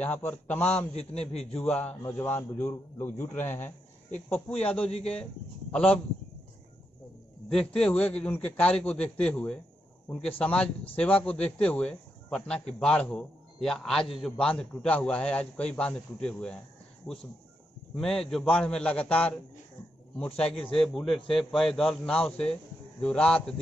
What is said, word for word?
यहाँ पर तमाम जितने भी युवा नौजवान बुजुर्ग लोग जुट रहे हैं, एक पप्पू यादव जी के अलग देखते हुए, उनके कार्य को देखते हुए, उनके समाज सेवा को देखते हुए पटना की बाढ़ हो या आज जो बांध टूटा हुआ है, आज कई बांध टूटे हुए हैं, उसमें जो बाढ़ में लगातार मोटरसाइकिल से, बुलेट से, पैदल, नाव से जो रात